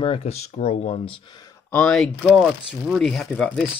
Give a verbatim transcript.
America scroll ones. I got really happy about this